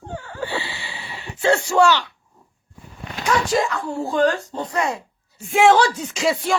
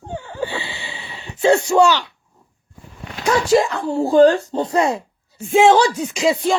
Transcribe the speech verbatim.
Ce soir, quand tu es amoureuse, mon frère, zéro discrétion.